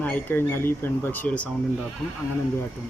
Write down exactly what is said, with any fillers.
നായിക്കഴിഞ്ഞാൽ ഈ പെൺപക്ഷി ഒരു സൗണ്ട് ഉണ്ടാക്കും. അങ്ങനെ എന്ത് കാട്ടും?